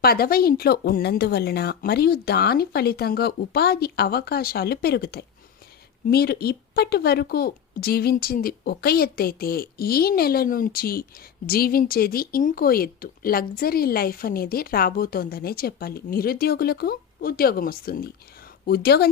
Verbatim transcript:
పదవ ఇంట్లో ఉన్నందువలన మరియు దాని ఫలితంగా ఉపాధి అవకాశాలు పెరుగుతాయి. మీరు ఇప్పటి వరకు జీవించింది ఒక ఎత్తు అయితే ఈ నెల నుంచి జీవించేది ఇంకో ఎత్తు. లగ్జరీ లైఫ్ అనేది రాబోతోందనే చెప్పాలి. నిరుద్యోగులకు ఉద్యోగం వస్తుంది. ఉద్యోగం